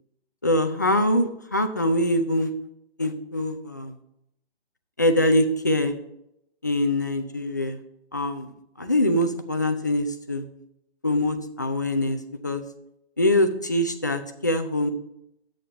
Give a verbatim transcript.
So how how can we even improve uh, elderly care in Nigeria? Um, I think the most important thing is to promote awareness because you need to teach that care home